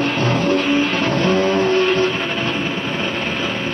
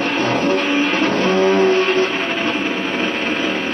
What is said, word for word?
(no speech)